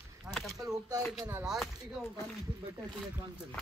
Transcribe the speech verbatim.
चप्पल होता है last but